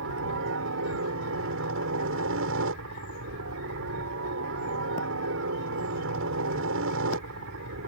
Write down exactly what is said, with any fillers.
(no speech)